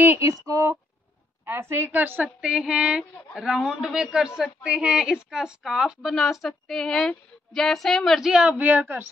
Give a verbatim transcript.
इसको ऐसे कर सकते हैं, राउंड में कर सकते हैं, इसका स्कार्फ बना सकते हैं, जैसे मर्जी आप वेयर कर सकते हैं।